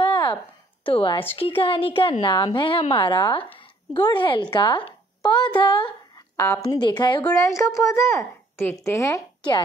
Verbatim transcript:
आप। तो आज की कहानी का नाम है हमारा गुड़हल का पौधा। आपने देखा है गुड़हल का पौधा? देखते हैं क्या